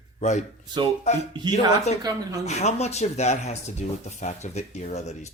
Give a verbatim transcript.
Right. So uh, he, he has to come in hungry. How much of that has to do with the fact of the era that he's